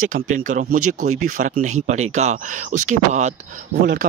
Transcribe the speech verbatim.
से कंप्लेन करो, मुझे कोई भी फ़र्क नहीं पड़ेगा। उसके बाद वो लड़का